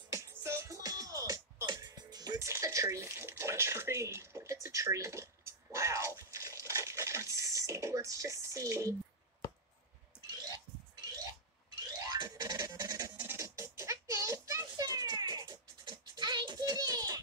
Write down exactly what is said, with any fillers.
So come on. It's a tree. A tree. It's a tree. Wow. Let's let's just see. Okay, Spencer! I did it!